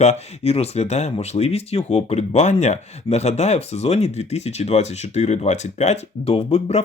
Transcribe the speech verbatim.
і розглядає можливість його придбання. Нагадаю, в сезоні дві тисячі двадцять чотири двадцять п'ять Довбик брав